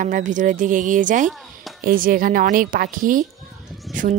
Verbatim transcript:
আমরা ভিতরের দিকে এগিয়ে যাই। এই যে এখানে অনেক পাখি সুন্দর